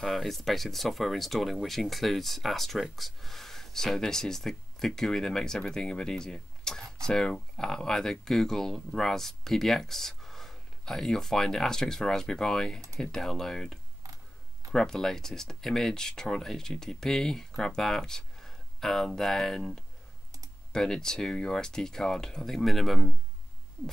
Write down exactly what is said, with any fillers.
uh, is basically the software we're installing, which includes Asterisk. So this is the, the G U I that makes everything a bit easier. So uh, either Google Ras P B X, uh, you'll find Asterisk for Raspberry Pi, hit download, grab the latest image, torrent H T T P, grab that, and then burn it to your S D card. I think minimum